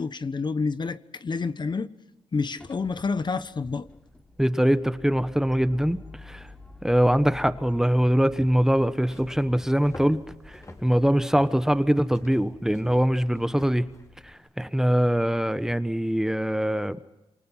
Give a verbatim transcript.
اوبشن ده اللي هو بالنسبه لك لازم تعمله، مش اول ما تخرج هتعرف تطبقه. دي طريقة تفكير محترمة جدا. آه، وعندك حق والله. هو دلوقتي الموضوع بقى فيرست اوبشن، بس زي ما انت قلت الموضوع مش صعب، صعب جدا تطبيقه، لان هو مش بالبساطة دي. احنا يعني آه،